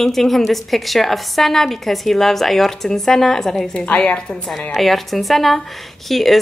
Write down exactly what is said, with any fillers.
painting him this picture of Senna because he loves Ayrton Senna. Is that how you say his name? Ayrton Senna, yeah. Ayrton Senna. He is